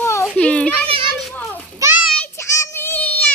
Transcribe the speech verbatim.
Hmm.